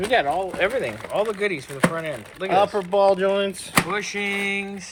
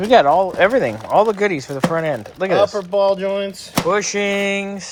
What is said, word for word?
We got all everything, all the goodies for the front end. Look at this. Upper ball joints. Bushings.